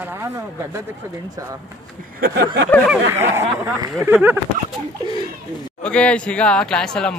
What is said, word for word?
ನಾನು ಗಡ್ಡ ತೆಗ್ಸೋದು ಹೆಂಗ್ಸ. ಓಕೆ ಈಗ ಕ್ಲಾಸ್ ಎಲ್ಲ